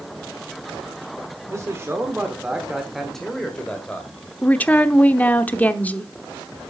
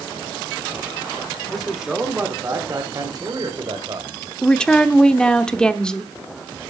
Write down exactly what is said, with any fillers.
This is shown by the fact that anterior to that time. Return we now to Genji.